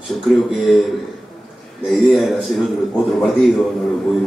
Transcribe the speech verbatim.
Yo creo que la idea era hacer otro, otro partido, no lo pudimos